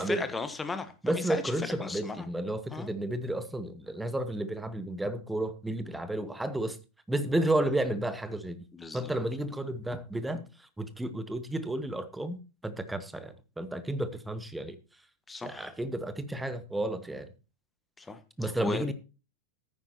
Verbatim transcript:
فرقه كنص ملعب، ما بس ما بيساعدش تقارنش فرقه مع كنص بدري، ملعب. ما اللي هو فكره اه ان بدري اصلا، انا عايز اعرف اللي بيلعب اللي من جاب الكوره مين اللي بيلعبها له، حد وسط، بس بدري هو اللي بيعمل بقى الحاجه زي دي. فانت لما بالظبط. تيجي تقارن ده بده وتجي وتيجي تقول لي الارقام، فانت كارثه يعني، فانت اكيد ما بتفهمش يعني، صح اكيد اكيد في حاجه غلط يعني. صح. بس لما و نيجي